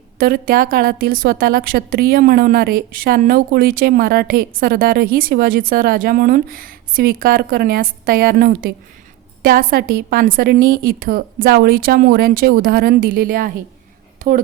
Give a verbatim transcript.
तर त्या काळातील स्वतःला क्षत्रिय म्हणवणारे शहाण्णव कुळीचे मराठे सरदारही शिवाजीचा राजा म्हणून स्वीकार करण्यास तयार नव्हते. त्यासाठी पानसरेंनी इथं जावळीच्या मोऱ्यांचे उदाहरण दिलेले आहे.